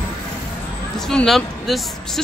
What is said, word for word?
This, this